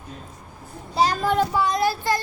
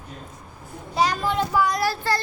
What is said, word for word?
त्यामुळे बॉल